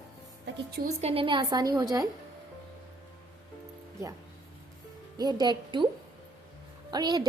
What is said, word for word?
ताकि चूज करने में आसानी हो जाए। या ये डेक टू और ये